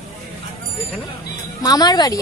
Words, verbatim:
মামার বাড়ি।